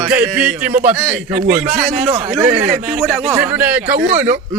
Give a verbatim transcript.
K P ti mo ba ti ka wo no. Che no. Che no ne ka wo no.